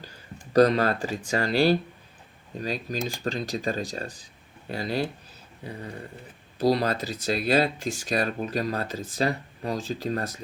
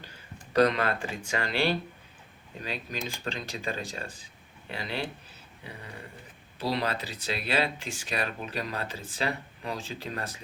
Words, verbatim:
Pematricani demak minus birinchi darajasi. Ya'ni bu matrisaga teskari bo'lgan matrica mavjud emasligi.